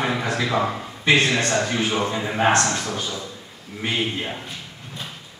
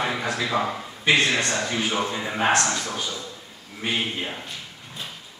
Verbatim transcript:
has become business as usual in the mass and social media.